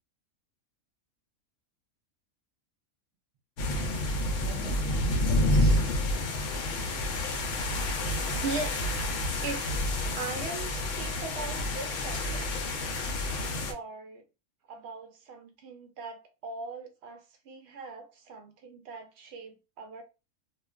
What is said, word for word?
Yeah, if I am speak about this topic for about something that all us we have, something that shape our